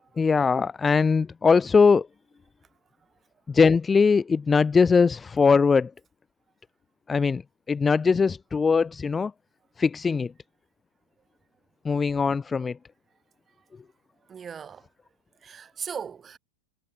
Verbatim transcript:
Yeah, and also gently it nudges us forward. I mean, it nudges us towards, you know, fixing it, moving on from it. Yeah. So